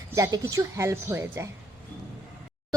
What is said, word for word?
যাতে কিছু হেল্প হয়ে যায়।